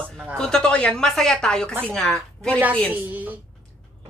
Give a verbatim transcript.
Kung totoo yan, masaya tayo kasi Mas, nga, Philippines. Si